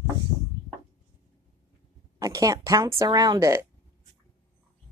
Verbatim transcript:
I can't pounce around it.